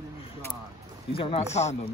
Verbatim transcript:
These are not condoms.